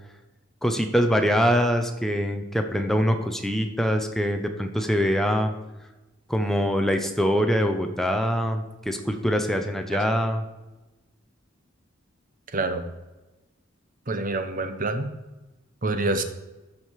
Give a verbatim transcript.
cositas variadas, que, que aprenda uno cositas, que de pronto se vea como la historia de Bogotá, qué esculturas se hacen allá. Claro, pues mira, un buen plan. Podrías